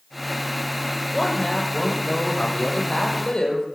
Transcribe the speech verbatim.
One half won't know how the other half live.